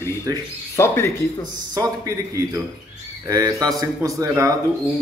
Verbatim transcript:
Só periquitas, só de periquito. É, tá sendo considerado um